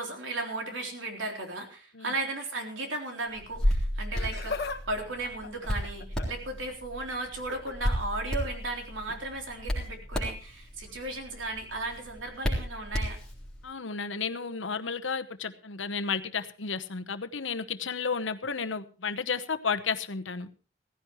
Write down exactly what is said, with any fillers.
కోసం ఇలా మోటివేషన్ వింటారు కదా! అలా ఏదైనా సంగీతం ఉందా మీకు? అంటే లైక్ పడుకునే ముందు కానీ, లేకపోతే ఫోను చూడకుండా ఆడియో వినటానికి మాత్రమే సంగీతం పెట్టుకునే సిట్యుయేషన్స్ గానీ, అలాంటి సందర్భాలు ఏమైనా ఉన్నాయా? అవును. ఉన్నాను. నేను నార్మల్‌గా ఇప్పుడు చెప్తాను కదా! నేను మల్టీ టాస్కింగ్ చేస్తాను. కాబట్టి నేను కిచెన్‌లో ఉన్నప్పుడు నేను వంట చేస్తా, పాడ్‌కాస్ట్ వింటాను.